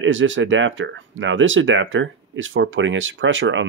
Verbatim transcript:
is this adapter. Now this adapter is for putting a suppressor on